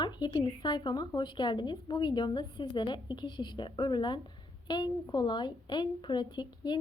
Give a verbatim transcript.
Hepiniz sayfama hoş geldiniz. Bu videomda sizlere iki şişle örülen en kolay, en pratik, yeni